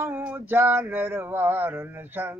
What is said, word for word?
जानर वारन संग